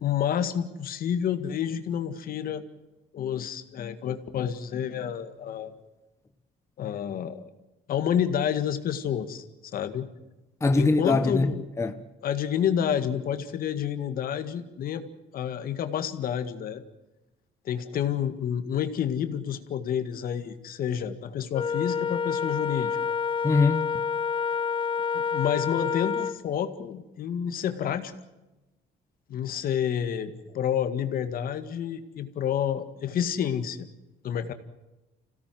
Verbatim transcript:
o máximo possível, desde que não fira os, é, como é que eu posso dizer, a, a, a, a humanidade das pessoas, sabe? A dignidade, Enquanto, né? É. A dignidade, não pode ferir a dignidade nem a, a incapacidade, né? Tem que ter um, um, um equilíbrio dos poderes aí, que seja da pessoa física para a pessoa jurídica. Uhum. Mas mantendo o foco em ser prático, em ser pró-liberdade e pró-eficiência do mercado.